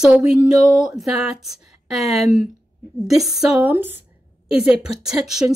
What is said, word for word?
So we know that um, this Psalms is a protection